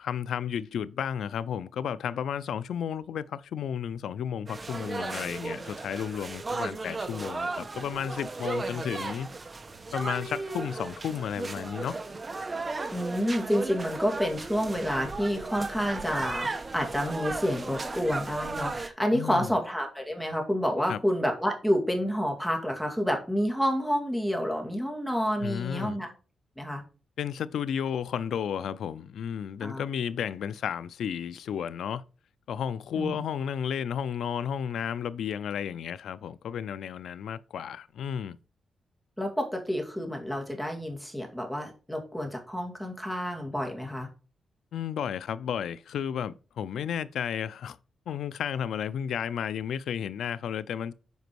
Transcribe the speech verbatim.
ทำทำหยุดๆบ้างอะครับผมก็แบบทำประมาณสองชั่วโมงแล้วก็ไปพักชั่วโมงหนึ่งสองชั่วโมงพักชั่วโมงหนึ่งอะไรอย่างเงี้ยสุดท้ายรวมๆมันก็ประมาณแปดชั่วโมงอะครับก็ประมาณสิบโมงจนถึงประมาณสักทุ่มสองทุ่มอะไรประมาณนี้เนาะอืมจริงๆมันก็เป็นช่วงเวลาที่ค่อนข้างจะอาจจะมีเสียงรบกวนได้เนาะอันนี้ขออืมสอบถามหน่อยได้ไหมคะคุณบอกว่าครับคุณแบบว่าอยู่เป็นหอพักเหรอคะคือแบบมีห้องห้องเดียวเหรอมีห้องนอนอืมีม ห้องน้ำไหมคะเป็นสตูดิโอคอนโดอะครับผมอืมเป็นก็มีอาแบ่งเป็นสามถึงสี่ส่วนเนาะก็ห้องครัวห้องอืมนั่งเล่นห้องนอนห้องน้ำระเบียงอะไรอย่างเงี้ยครับผมก็เป็นแนวๆนั้นมากกว่าอืมแล้วปกติคือเหมือนเราจะได้ยินเสียงแบบว่ารบกวนจากห้องข้างๆบ่อยไหมคะอืมบ่อยครับบ่อยคือแบบผมไม่แน่ใจอะครับห้องข้างๆทำอะไรเพิ่งย้ายมายังไม่เคยเห็นหน้าเขาเลยแต่มัน